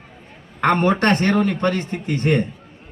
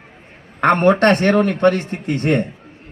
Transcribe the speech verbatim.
આ મોટા શહેરોની પરિસ્થિતિ છે.